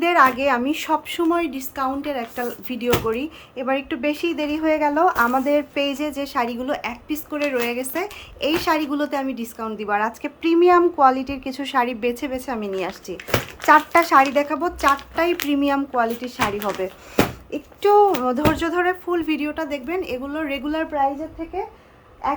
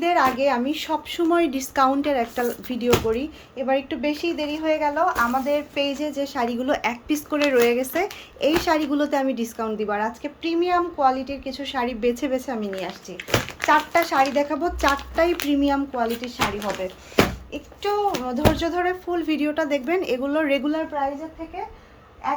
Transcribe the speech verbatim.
এর আগে আমি সব সময় ডিসকাউন্টের একটা ভিডিও করি, এবার একটু বেশি দেরি হয়ে গেল। আমাদের পেজে যে শাড়িগুলো এক পিস করে রয়ে গেছে এই শাড়িগুলোতে আমি ডিসকাউন্ট দিব। আর আজকে প্রিমিয়াম কোয়ালিটির কিছু শাড়ি বেছে বেছে আমি নিয়ে আসছি। চারটা শাড়ি দেখাবো, চারটাই প্রিমিয়াম কোয়ালিটির শাড়ি হবে। একটু ধৈর্য ধরে ফুল ভিডিওটা দেখবেন। এগুলো রেগুলার প্রাইসের থেকে